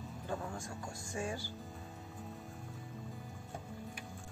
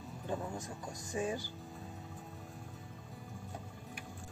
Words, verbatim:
lo vamos a coser.